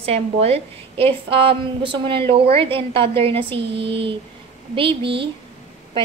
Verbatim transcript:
assemble. If um, gusto mo ng lowered and toddler na si baby,